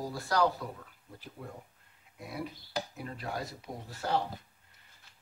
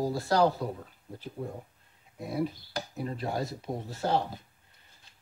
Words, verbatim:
pull the south over, which it will, and energize, it pulls the south.